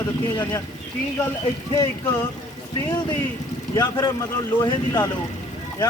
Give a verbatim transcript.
ਦਿੱਤੀਆਂ ਜਾਂਦੀਆਂ। ਕੀ ਗੱਲ ਇੱਥੇ ਇੱਕ ਸਟੀਲ ਦੀ ਜਾਂ ਫਿਰ ਮਤਲਬ ਲੋਹੇ ਦੀ ਲਾ ਲਓ